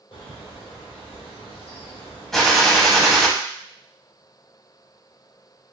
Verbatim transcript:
(no speech)